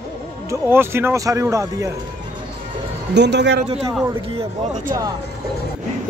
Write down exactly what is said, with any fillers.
जो ओस थी ना वो सारी उड़ा दी है, धुंध वगैरह जो थी वो उड़ गई है। बहुत अच्छा।